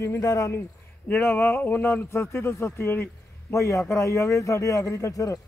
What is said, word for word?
ਜ਼ਿਮੀਂਦਾਰਾਂ ਨੂੰ ਜਿਹੜਾ ਵਾ ਉਹਨਾਂ ਨੂੰ ਸਸਤੀ ਤੋਂ ਸਸਤੀ ਜਿਹੜੀ ਮੁਹੱਈਆ ਕਰਾਈ ਜਾਵੇ। ਸਾਡੇ ਐਗਰੀਕਲਚਰ